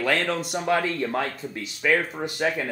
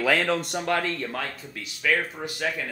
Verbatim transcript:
land on somebody, you might could be spared for a second.